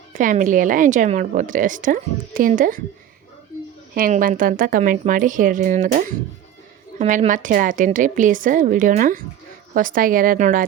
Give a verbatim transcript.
Family ಎಲ್ಲ enjoy ಮಾಡ್ಬೋದು ರೀ ಅಷ್ಟು. ತಿಂದು ಹೆಂಗೆ ಬಂತಂತ ಕಮೆಂಟ್ ಮಾಡಿ ಹೇಳ್ರಿ ನನಗೆ. ಆಮೇಲೆ ಮತ್ತೆ ಹೇಳತ್ತೀನಿ ರೀ, ಪ್ಲೀಸ್ ವಿಡಿಯೋನ ಹೊಸದಾಗಿ ಯಾರ್ಯಾರು ನೋಡ